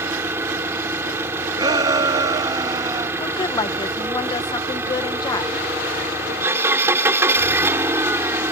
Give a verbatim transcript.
Forget like this and one does something good and just.